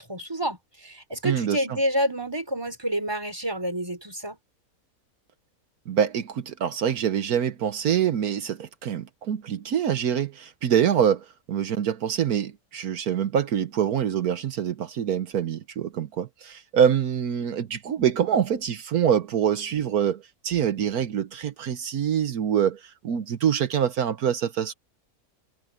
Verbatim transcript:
trop souvent. Est-ce que Mmh, tu bien t'es sûr. déjà demandé comment est-ce que les maraîchers organisaient tout ça? Bah, écoute, alors c'est vrai que j'avais jamais pensé, mais ça doit être quand même compliqué à gérer. Puis d'ailleurs, heu, je viens d'y repenser, mais je je savais même pas que les poivrons et les aubergines, ça faisait partie de la même famille, tu vois? Comme quoi. Hem, du coup, beh, comment en fait ils font, heu, pour, heu, suivre, heu, tu sais, heu, des règles très précises ou, heu, ou plutôt chacun va faire un peu à sa façon?